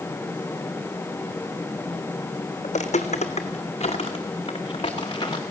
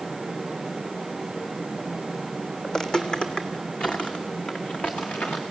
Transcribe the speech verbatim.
(no speech)